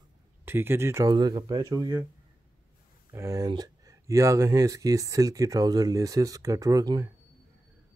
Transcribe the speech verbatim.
ठीक है जी, ट्राउज़र का पैच हो गया। एंड ये आ गए हैं इसकी सिल्क की ट्राउज़र लेसेस कटवर्क में।